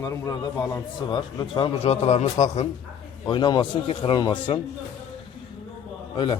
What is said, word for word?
Bunların burada bağlantısı var. Lütfen bu civatalarını takın. Oynamasın ki kırılmasın. Öyle.